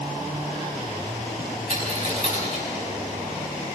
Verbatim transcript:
(no speech)